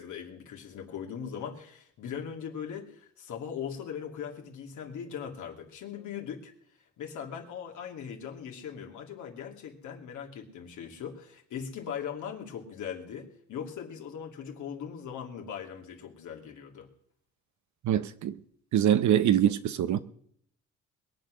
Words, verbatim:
ya da evin bir köşesine koyduğumuz zaman bir an önce böyle sabah olsa da ben o kıyafeti giysem diye can atardık. Şimdi büyüdük. Mesela ben o aynı heyecanı yaşayamıyorum. Acaba gerçekten merak ettiğim şey şu. Eski bayramlar mı çok güzeldi? Yoksa biz o zaman çocuk olduğumuz zaman mı bayram bize çok güzel geliyordu? Evet, güzel ve ilginç bir soru.